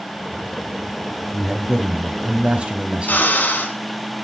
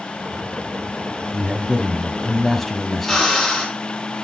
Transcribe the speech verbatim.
We have given you a masterful message.